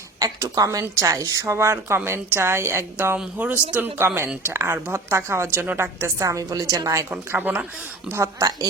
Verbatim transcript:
একটু কমেন্ট চাই, সবার কমেন্ট চাই, একদম হুলস্থুল কমেন্ট। আর ভর্তা খাওয়ার জন্য ডাকতেছে, আমি বলি যে না এখন খাবো না, ভর্তা